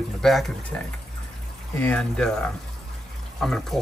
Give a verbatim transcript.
in the back of the tank. And uh, I'm going to pull